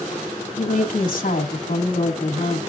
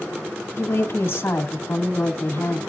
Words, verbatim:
Even inside, the coming out behind.